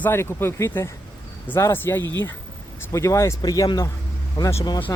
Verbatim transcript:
Зарі купив квіти, зараз я її, сподіваюсь, приємно, головне, щоб машина